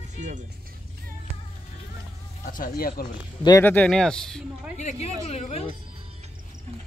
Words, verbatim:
কিভাবে আচ্ছা ইয়া করবেন দে এটাতে নিয়ে আস কি রে কি করলি রুবেল